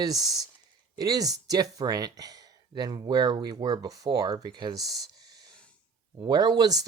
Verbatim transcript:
is it is different than where we were before, because where was